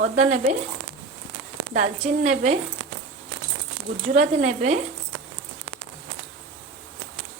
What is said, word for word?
ଅଦା ନେବେ, ଡାଲଚିନି ନେବେ, ଗୁଜୁରାତି ନେବେ,